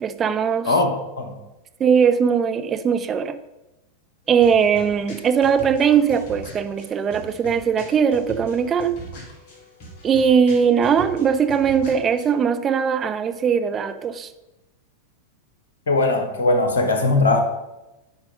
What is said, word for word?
Estamos, Oh, oh, sí, es muy, es muy chévere. Eh, es una dependencia, pues, del Ministerio de la Presidencia de aquí, de República Dominicana. Y nada, básicamente eso, más que nada análisis de datos. qué bueno, qué bueno. O sea, que haces un trabajo.